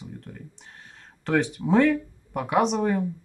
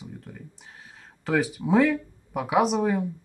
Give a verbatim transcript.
аудитории. То есть мы показываем